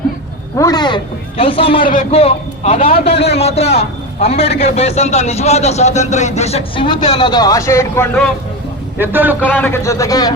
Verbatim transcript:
ಕೂಡಿ ಕೆಲಸ ಮಾಡಬೇಕು. ಅದಾದಾಗ ಮಾತ್ರ ಅಂಬೇಡ್ಕರ್ ಬಯಸಂತ ನಿಜವಾದ ಸ್ವಾತಂತ್ರ್ಯ ಈ ದೇಶಕ್ಕೆ ಸಿಗುತ್ತೆ ಅನ್ನೋದು ಆಶೆ ಇಟ್ಕೊಂಡು ಎದ್ದೇಳು ಕರ್ನಾಟಕ ಜೊತೆಗೆ